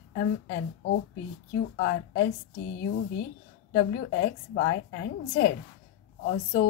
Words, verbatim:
M N O P Q R S T U V W X Y and Z. Also